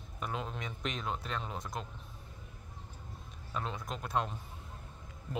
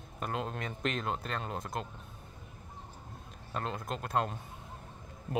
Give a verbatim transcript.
lộ miền pi lộ triang lộ sạc cục lộ sạc cục với thông bộ